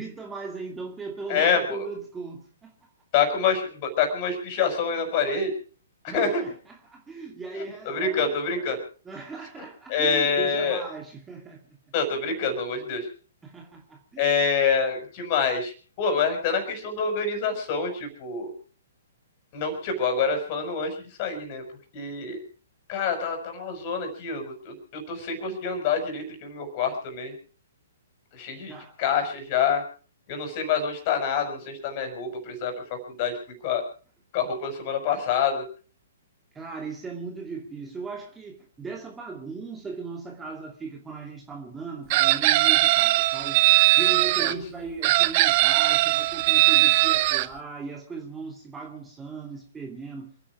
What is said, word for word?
Grita mais aí, então, pelo é, pô, meu desconto. Tá com umas, tá com umas pichação aí na parede. E aí, é... Tô brincando, tô brincando. É... Não, tô brincando, pelo amor de Deus. É... Que mais? Pô, mas até na questão da organização, tipo... Não, tipo, agora falando antes de sair, né? Porque, cara, tá, tá uma zona aqui. Eu, eu, eu tô sem conseguir andar direito aqui no meu quarto também. Tá cheio de, de caixa já. Eu não sei mais onde tá nada, não sei onde tá minha roupa. Eu precisava ir pra faculdade, fui com a, com a roupa da semana passada. Cara, isso é muito difícil. Eu acho que dessa bagunça que nossa casa fica quando a gente tá mudando, cara, é muito inevitável, sabe? De momento que a gente vai experimentar, você vai colocando coisa aqui e lá, e as coisas vão se bagunçando, se perdendo.